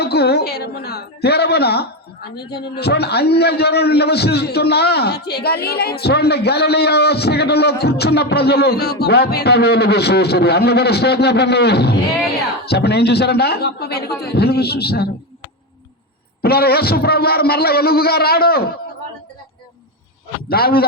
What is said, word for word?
తీరమున చూడండి అన్యజనులు నివసిస్తున్న చూడండి గలిలయ చీకటిలో కూర్చున్న ప్రజలు గొప్ప వెలుగు చూసారు. అందరూ కూడా స్టేజ్ చెప్పండి చెప్పండి ఏం చూసారంట? వెలుగు చూశారు. పిల్లలు యేసు ప్రభువు వారు మరలా వెలుగుగా రాడు. దావీదు